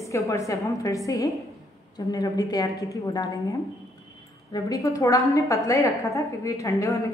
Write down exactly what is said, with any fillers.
इसके ऊपर से अब हम फिर से ये जो हमने रबड़ी तैयार की थी वो डालेंगे हम। रबड़ी को थोड़ा हमने पतला ही रखा था क्योंकि ठंडे होने